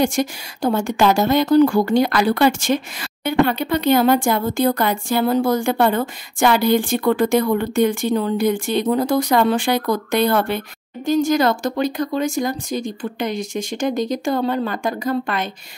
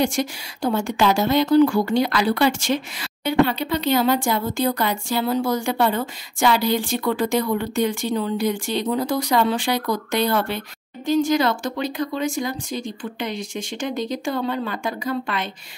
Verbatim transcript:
গেছে। তোমাদের দাদাভাই এখন ঘুগনির আলু কাটছে। এর ফাঁকে ফাঁকে আমার যাবতীয় কাজ, যেমন বলতে পারো চা ঢেলছি, কোটোতে হলুদ ঢেলছি, নুন ঢেলছি, এগুলো তো সামোসাই করতেই হবে। একদিন যে রক্ত পরীক্ষা করেছিলাম সেই রিপোর্টটা এসেছে, সেটা দেখে তো আমার মাথার ঘাম পায়।